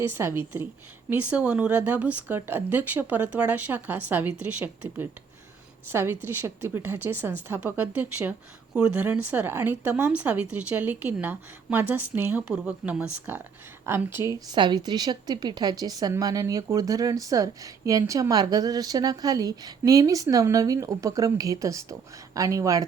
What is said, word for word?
ते सावित्री. मी सौ अनुराधा भुस्कट, अध्यक्ष परतवाडा शाखा सावित्री शक्तीपीठ. सावित्री शक्तीपीठाचे संस्थापक अध्यक्ष कुळधरण सर आणि तमाम सावित्रीच्या लेकींना माझा स्नेहपूर्वक नमस्कार. आमचे सावित्री शक्तीपीठाचे सन्माननीय कुळधरण सर यांच्या मार्गदर्शनाखाली नेहमीच नवनवीन उपक्रम घेत असतो आणि वाढ